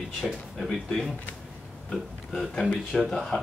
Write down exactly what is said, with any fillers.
We check everything, the, the temperature, the heart